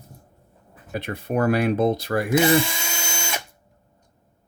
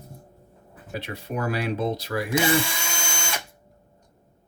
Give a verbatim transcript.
Got your four main bolts right here.